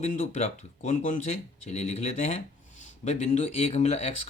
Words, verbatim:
बिंदु प्राप्त हुए। कौन कौन से, चलिए लिख लेते हैं भाई। बिंदु एक मिला एक्स